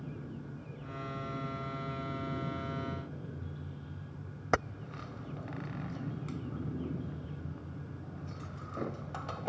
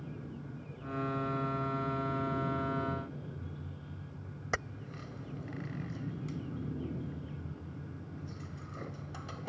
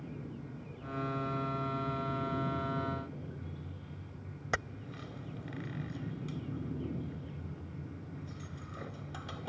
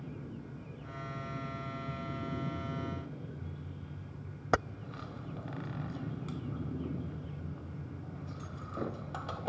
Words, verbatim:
(no speech)